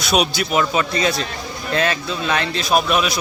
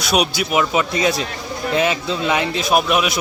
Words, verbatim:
সবজি পরপর, ঠিক আছে, একদম লাইন দিয়ে সব ধরনের